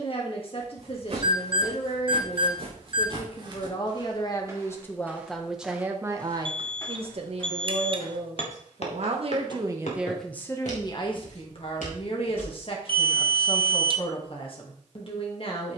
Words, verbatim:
should have an accepted position in the literary board, which would convert all the other avenues to wealth on which I have my eye instantly into royal robes. But while they are doing it, they are considering the ice cream parlor merely as a section of social protoplasm. What I'm doing now